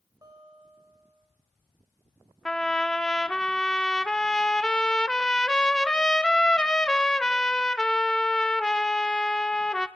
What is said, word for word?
(no speech)